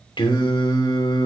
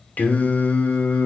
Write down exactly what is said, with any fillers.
Do